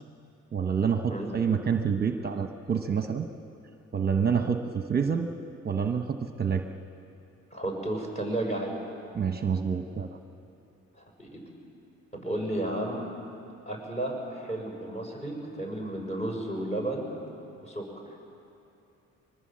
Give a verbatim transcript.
ولا اللي انا احطه في اي مكان في البيت على الكرسي مثلا، ولا ان انا احطه في الفريزر، ولا ان انا احطه في الثلاجه؟ حطه في التلاجة عادي. ماشي مظبوط جدع. حبيبي. طب قول لي يا عم، أكلة حلو مصري بتتعمل من رز ولبن وسكر.